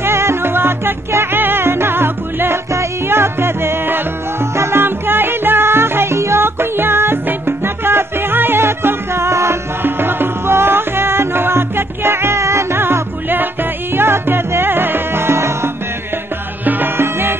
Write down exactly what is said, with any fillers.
كان واكك عينا كلك إيو كذب كلامك إلهي يوكو ياسد نكافي هاي كل كان مكربوهن واكك عينا كلك إيو كذب